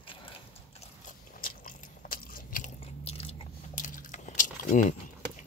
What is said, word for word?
うん。